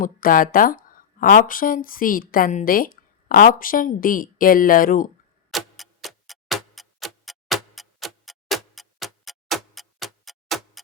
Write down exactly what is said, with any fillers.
ಮುತ್ತಾತ, option C ತಂದೆ, option D ಎಲ್ಲರೂ.